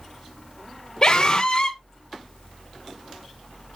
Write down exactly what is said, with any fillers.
(no speech)